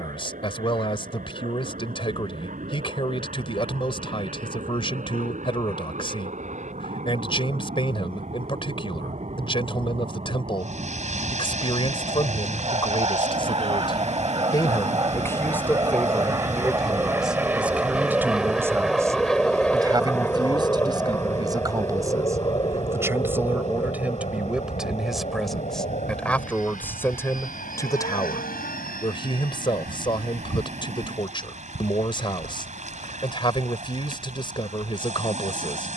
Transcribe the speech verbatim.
as well as the purest integrity, he carried to the utmost height his aversion to heterodoxy. And James Bainham, in particular, the gentleman of the temple, experienced from him the greatest severity. Bainham, accused of favoring mere pendants, was carried to York's house, and having refused to discover his accomplices, the Chancellor ordered him to be whipped in his presence, and afterwards sent him to the Tower, where he himself saw him put to the torture, the Moor's house, and having refused to discover his accomplices,